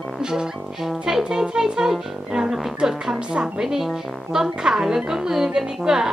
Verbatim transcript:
ใช่ใช่ใช่ใช่เราเราไปจดคำศัพท์ไว้ในต้นขาแล้วก็มือกันดีกว่า